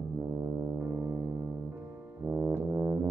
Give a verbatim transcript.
(no speech)